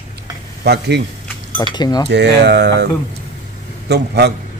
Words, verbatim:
Parking. Parking hả? Chè tôm phật.